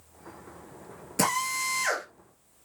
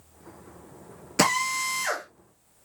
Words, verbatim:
(no speech)